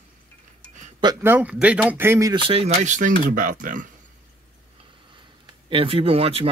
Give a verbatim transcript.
But no, they don't pay me to say nice things about them. And if you've been watching my